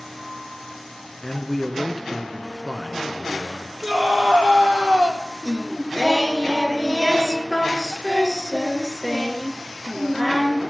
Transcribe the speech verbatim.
And we await him to fly aboard. They have the Xbox versus thing.